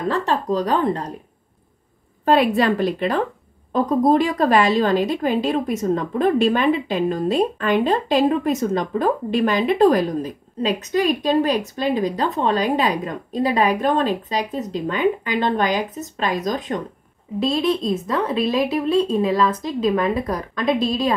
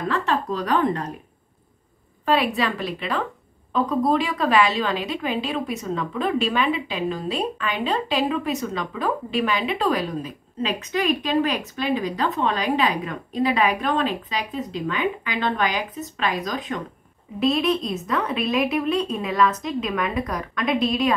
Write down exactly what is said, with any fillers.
కన్నా తక్కువగా ఉండాలి. ఫర్ ఎగ్జాంపుల్ ఇక్కడ ఒక గూడి యొక్క వాల్యూ అనేది ట్వంటీ రూపీస్ ఉన్నప్పుడు డిమాండ్ టెన్ ఉంది అండ్ టెన్ రూపీస్ ఉన్నప్పుడు డిమాండ్ ట్వెల్వ్ ఉంది. Next it can be explained with the following diagram. In the diagram on X axis demand and on why axis price are shown. D D is the relatively inelastic demand curve. అంటే D D